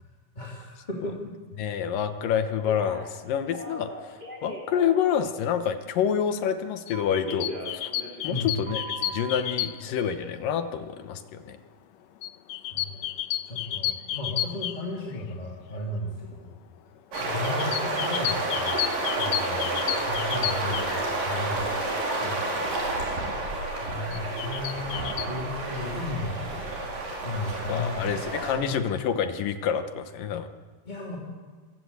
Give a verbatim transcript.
ねえ、ワークライフバランス。でも別になんか、ワークライフバランスってなんか強要されてますけど、割と。もうちょっとね、別に柔軟にすればいいんじゃないかなと思いますけどね。ちょっと、まあ私も管理職だからあれなんですけど、まあワークライフバランスって、あの、なんかこう、あの、なんか自分で言っていいのか、あの、まあ、あれですね、管理職の評価に響くからってことですよね、多分。いや、まあ